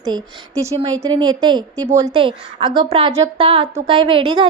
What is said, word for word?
तिची मैत्रीण येते. ती बोलते, अगं प्राजक्ता, तू काय वेडी झाली